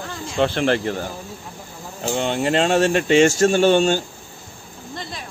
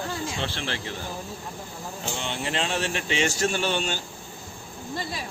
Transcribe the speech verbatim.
Roast ഉണ്ടാക്കിയതാ. അപ്പോൾ എങ്ങനെയാണ് അതിന്റെ ടേസ്റ്റ് എന്നുള്ളതൊന്ന്